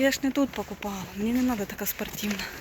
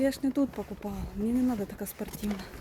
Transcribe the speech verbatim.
Я ж не тут покупала, мені не треба така спортивна.